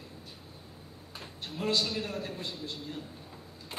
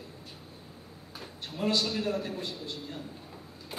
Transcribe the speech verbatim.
정말로 설교자가 되고 싶으시면